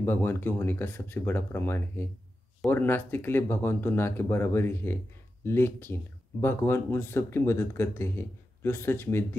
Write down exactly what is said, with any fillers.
भगवान के होने का सबसे बड़ा प्रमाण है। और नास्तिक के लिए भगवान तो ना के बराबर ही है, लेकिन भगवान उन सब की मदद करते हैं जो सच में